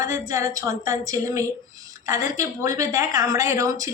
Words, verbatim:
আমাদের যারা সন্তান ছেলে মেয়ে তাদেরকে বলবে, দেখ আমরা এরকম ছিলাম।